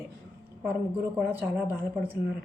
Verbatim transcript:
వారు ముగ్గురు కూడా చాలా బాధపడుతున్నారు.